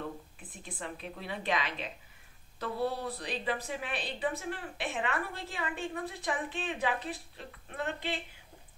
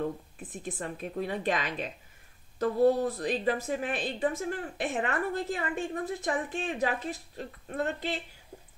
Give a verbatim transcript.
किसी किस्म के, कोई ना गैंग है। तो वो एकदम से मैं एकदम से मैं हैरान हो गई कि आंटी एकदम से चल के जाके मतलब कि